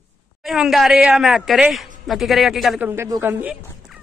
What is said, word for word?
ਹੁਣ ਗਾ ਰਹੇ ਆ ਮੈਂ ਕਰੇ ਬਾਕੀ ਕਰੇਗਾ ਕੀ ਗੱਲ ਕਰੂੰਗਾ ਦੋ ਕੰਮ